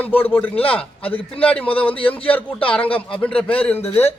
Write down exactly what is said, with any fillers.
Board போட்டிருக்கீங்களா, அதுக்கு பின்னாடி முதல் வந்து எம்ஜிஆர் கூட்ட அரங்கம் அப்படின்ற பேர் இருந்தது.